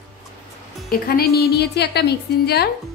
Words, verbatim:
এখানে নিয়ে নিয়েছি একটা মিক্সিং জার।